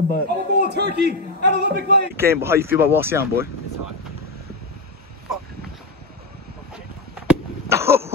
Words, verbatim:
But I'm a bowl of turkey at Olympic Lake. Campbell, how you feel about wall sound, boy? It's hot.